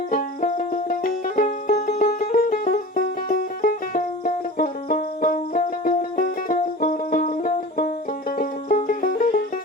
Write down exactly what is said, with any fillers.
(no speech)